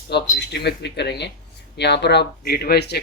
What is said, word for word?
तो आप हिस्ट्री में क्लिक करेंगे। यहाँ पर आप डेट वाइज चेक